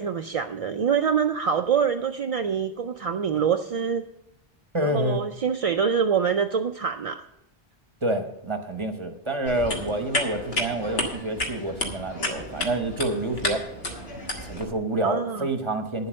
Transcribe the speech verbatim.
这么想的，因为他们好多人都去那里工厂拧螺丝，然后薪水都是我们的中产呐、啊。对，那肯定是。但是我因为我之前我有同学去过新西兰旅游，反正就是留学，就是无聊，非常天天。